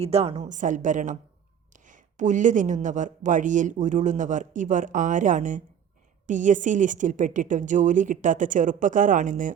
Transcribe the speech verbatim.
ഇതാണോ സൽഭരണം? പുല്ല് തിന്നുന്നവർ, വഴിയിൽ ഉരുളുന്നവർ, ഇവർ ആരാണ്? പി എസ് സി ലിസ്റ്റിൽ പെട്ടിട്ടും ജോലി കിട്ടാത്ത ചെറുപ്പക്കാരാണെന്ന്